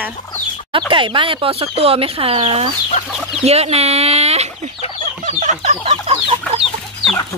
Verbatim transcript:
รับไก่บ้านไอปอสักตัวไหมคะเยอะนะ